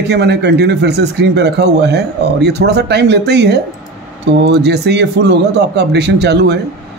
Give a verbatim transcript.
देखिए मैंने कंटिन्यू फिर से स्क्रीन पे रखा हुआ है और ये थोड़ा सा टाइम लेता ही है, तो जैसे ही ये फुल होगा तो आपका अपडेशन चालू है।